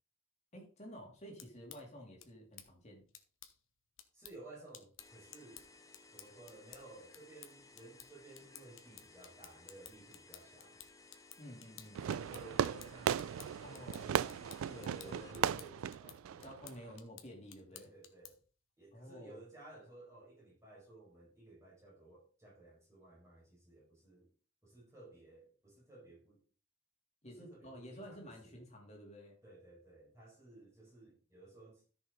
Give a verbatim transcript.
哎，真的哦，所以其实外送也是很常见。是有外送，可是怎么说呢？没有这边人这边因为地比较大，那个密度比较小。嗯嗯嗯。交通没有那么便利，对不对？对对对。也可是有的家人说，哦，一个礼拜说我们一个礼拜叫个叫个两次外卖，其实也不是不是特别不是特别不。也是哦，也算是蛮寻常的，对不对？对对对，它是就是有的时候